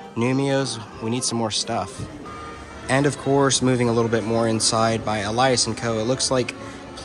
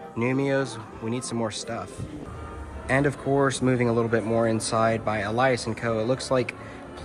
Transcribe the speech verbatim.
Numios, we need some more stuff. And of course, moving a little bit more inside by Elias and Co., it looks like